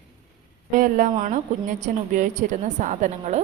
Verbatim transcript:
ഇവയെല്ലാമാണ് കുഞ്ഞച്ചൻ ഉപയോഗിച്ചിരുന്ന സാധനങ്ങൾ.